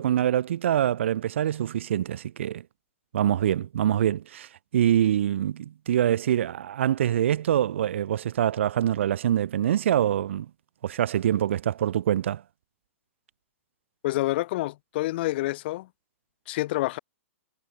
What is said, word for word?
Con la grautita para empezar es suficiente, así que vamos bien, vamos bien. Y te iba a decir, antes de esto, eh, ¿vos estabas trabajando en relación de dependencia o, o ya hace tiempo que estás por tu cuenta? Pues la verdad, como todavía no egreso, sí he trabajado